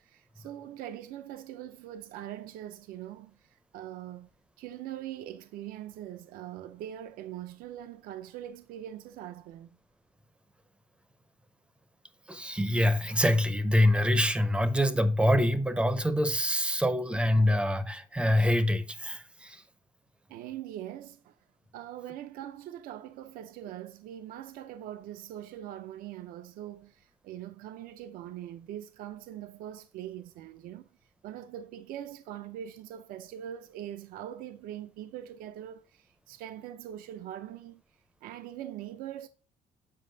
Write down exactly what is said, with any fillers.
So traditional festival foods aren't just, you know, uh, culinary experiences. Uh, they are emotional and cultural experiences as well. Yeah, exactly. They nourish not just the body but also the soul and uh, uh, heritage. And yes, uh, when it comes to the topic of festivals, we must talk about this social harmony and also, you know, community bonding. This comes in the first place, and you know, one of the biggest contributions of festivals is how they bring people together, strengthen social harmony, and even neighbors.